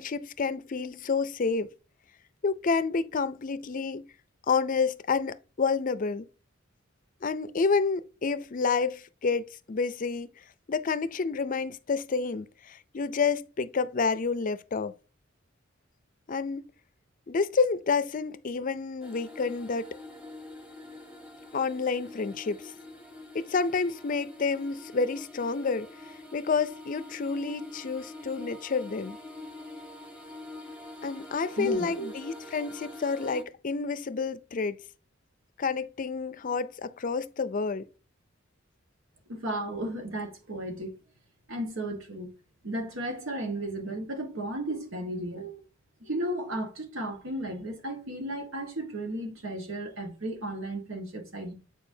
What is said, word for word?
friendships can feel so safe. You can be completely honest and vulnerable. And even if life gets busy, the connection remains the same. You just pick up where you left off. And distance doesn't even weaken that online friendships. It sometimes makes them very stronger because you truly choose to nurture them. And I feel like these friendships are like invisible threads connecting hearts across the world. Wow, that's poetic and so true. The threads are invisible, but the bond is very real. You know, after talking like this, I feel like I should really treasure every online friendships I